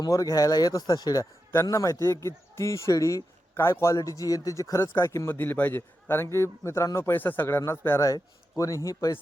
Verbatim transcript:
समोर घ्यायला येत असतात शेळ्या, त्यांना माहिती आहे की ती शेळी काय क्वालिटीची आहे, त्याची खरंच काय किंमत दिली पाहिजे. कारण की मित्रांनो, पैसा सगळ्यांनाच प्यारा आहे. कोणीही पैसा